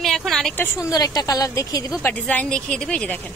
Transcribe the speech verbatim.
আমি এখন আরেকটা সুন্দর একটা কালার দেখিয়ে দিব বা ডিজাইন দেখিয়ে দিব। এই যে দেখেন